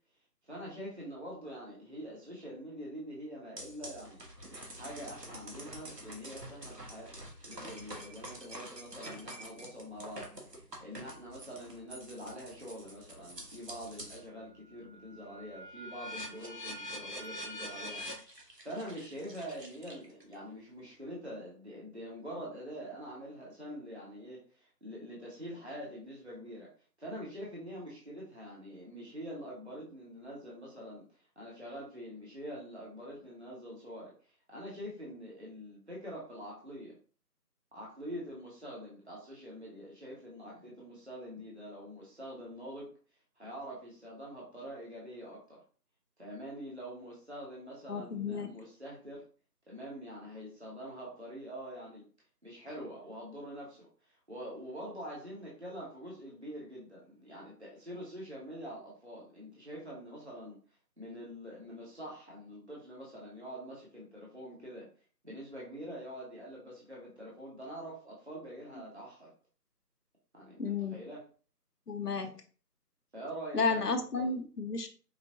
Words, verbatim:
فانا شايف ان برضه يعني هي السوشيال ميديا دي اللي هي ما الا يعني حاجه احنا عاملينها بان هي تسهل في حياتنا. زي ما انت قلت مثلا ان احنا نتواصل مع بعض، ان احنا مثلا ننزل عليها شغل، مثلا في بعض الاشغال كتير بتنزل عليها، في بعض الدروس الدراسيه بتنزل عليها. فانا مش شايفها ان هي يعني مش مشكلتها، دي, دي مجرد اداه انا عاملها اساسا يعني ايه ل- لتسهيل حياتي بنسبه كبيره. فانا مش شايف ان هي مشكلتها، يعني مش هي اللي اجبرتني ان انزل مثلا انا شغال فين، مش هي اللي اجبرتني ان انزل صوري. انا شايف ان الفكره في العقليه، عقلية المستخدم بتاع السوشيال ميديا. شايف ان عقلية المستخدم دي ده لو مستخدم ناضج هيعرف يستخدمها بطريقة ايجابية اكتر، فهماني؟ لو مستخدم اه مثلا فهماك. مستهتر، تمام، يعني هيستخدمها بطريقة يعني مش حلوة وهتضر نفسه. و- وبرضه عايزين نتكلم في جزء كبير جدا، يعني تأثير السوشيال ميديا على الأطفال. انت شايفة ان مثلا من ال... من الصح ان الطفل مثلا يقعد ماسك التليفون كده بنسبة كبيرة، يقعد يقلب بس كده في التليفون؟ ده نعرف أطفال بيجيلها توحد، يعني أنت امم متخيلة؟ فهماك. فإيه لا رأيك انا يعني في الموضوع اصلا ده؟ مش